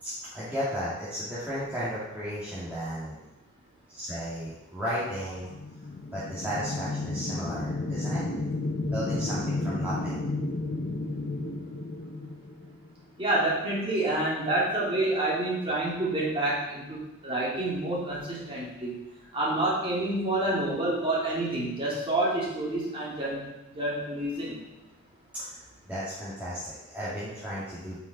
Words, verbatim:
I get that. It's a different kind of creation than, say, writing, but the satisfaction is similar, isn't it? Building something from nothing. Yeah, definitely, and that's the way I've been trying to get back into writing more consistently. I'm not aiming for a novel or anything, just short stories and jour- journalism. That's fantastic. I've been trying to do